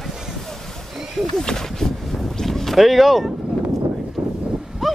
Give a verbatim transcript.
There you go.